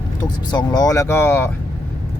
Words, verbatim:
ตุกสิบสองล้อแล้วก็